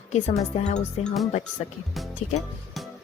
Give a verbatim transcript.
की समस्या है उससे हम बच सकें। ठीक है।